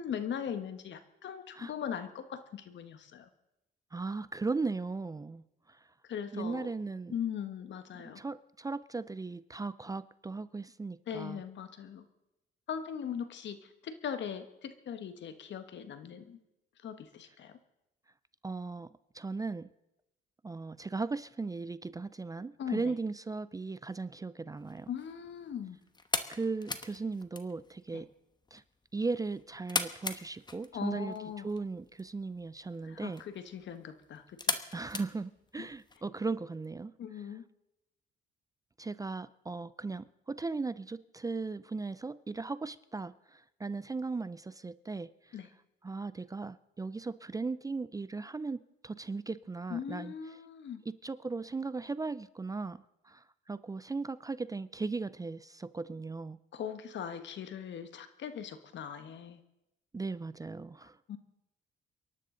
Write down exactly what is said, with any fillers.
맥락에 있는지 약간 조금은 알 것 같은 기분이었어요. 아 그렇네요. 그래서 옛날에는 음 맞아요. 철 철학자들이 다 과학도 하고 했으니까. 네 맞아요. 선생님은 혹시 특별히 특별히 이제 기억에 남는 수업이 있으실까요? 어 저는 어 제가 하고 싶은 일이기도 하지만 음 네. 브랜딩 수업이 가장 기억에 남아요. 음. 그 교수님도 되게 네. 이해를 잘 도와주시고 전달력이 어. 좋은 아 교수님이셨는데 그게 중요한가 보다. 그죠? 어 그런 것 같네요. 음. 제가 어 그냥 '호텔이나 리조트 분야에서 일을 하고 싶다.'라는 생각만 있었을 때 네. '아 내가 여기서 브랜딩 일을 하면 더 재밌겠구나. 난 음. 이쪽으로 생각을 해 봐야겠구나.'라고 생각하게 된 계기가 됐었거든요. 거기서 아예 길을 찾게 되셨구나 아예. 네 맞아요. 음.